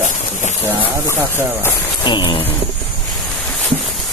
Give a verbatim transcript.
bekerja harus ada, Pak. Hmm.